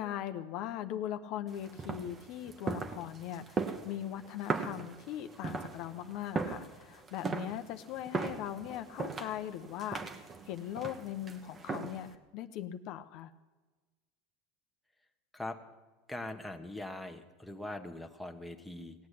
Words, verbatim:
ยายหรือว่าดูละครเวทีที่ตัวละครเนี่ยมีวัฒนธรรมที่ต่างจากเรามากๆค่ะแบบนี้จะช่วยให้เราเนี่ยเข้าใจหรือว่าเห็นโลกในมุมของเขาเนี่ยได้จริงหรือเปล่าคะครับการอ่านนิยายหรือว่าดูละครเวที